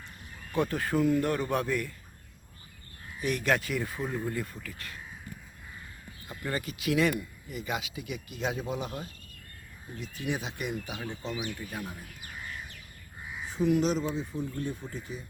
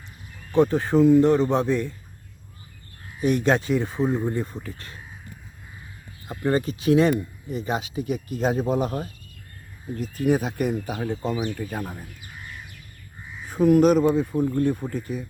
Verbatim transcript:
কত সুন্দরভাবে এই গাছের ফুলগুলি ফুটেছে। আপনারা কি চিনেন এই গাছটিকে কী গাছ বলা হয়? যদি চিনে থাকেন তাহলে কমেন্টে জানাবেন। সুন্দরভাবে ফুলগুলি ফুটেছে।